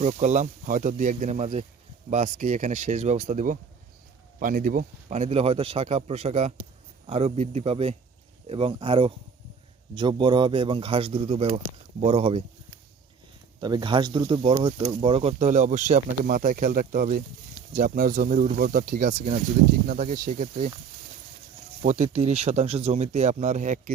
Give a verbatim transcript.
প্রয়োগ করলাম। হয়তো দুই একদিনের মাঝে বা আজকে এখানে সেচ ব্যবস্থা দেব, পানি দিব। পানি দিলে হয়তো শাখা প্রশাখা আরও বৃদ্ধি পাবে এবং আরও ঝোপ বড় হবে এবং ঘাস দ্রুত বড় হবে। তবে ঘাস দ্রুত বড় হতে বড় করতে হলে অবশ্যই আপনাকে মাথায় খেয়াল রাখতে হবে যে আপনার জমির উর্বরতা ঠিক আছে কিনা। যদি ঠিক না থাকে সেক্ষেত্রে প্রতি তিরিশ শতাংশ জমিতে আপনার এক